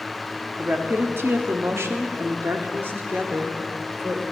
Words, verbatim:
The rapidity of the motion and the darkness together